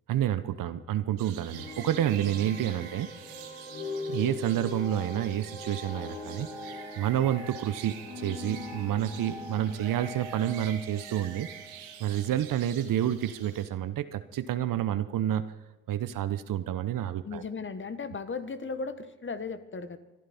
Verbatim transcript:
అని నేను అనుకుంటాను అనుకుంటూ ఉంటానండి. ఒకటే అండి నేనేంటి అనంటే, ఏ సందర్భంలో అయినా, ఏ సిట్యుయేషన్‌లో అయినా కానీ, మన వంతు కృషి చేసి, మనకి మనం చేయాల్సిన పనిని మనం చేస్తూ ఉండి, మన రిజల్ట్ అనేది దేవుడికి ఇడిచిపెట్టేసామంటే, ఖచ్చితంగా మనం అనుకున్నవైతే సాధిస్తూ ఉంటామని నా అభిప్రాయం. నిజమేనండి. అంటే భగవద్గీతలో గూడా కృష్ణుడు అదే జెప్తాడు కదా!